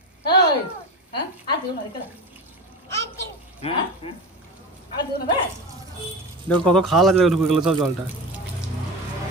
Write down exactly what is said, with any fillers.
Ơi, hả? Ăn tiểu này cơ. হ্যাঁ আর দেব না বাস দেখো কত খাওয়া লাগে ঢুকে গেল সব জলটা